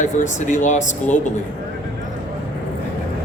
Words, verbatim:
Diversity loss globally.